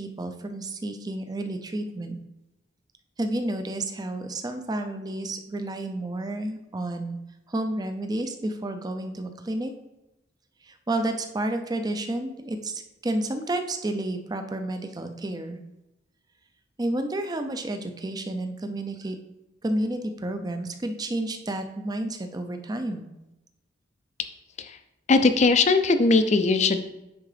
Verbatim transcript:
people from seeking early treatment. Have you noticed how some families rely more on home remedies before going to a clinic? While that's part of tradition, it can sometimes delay proper medical care. I wonder how much education and communicate, community programs could change that mindset over time. Education could make a huge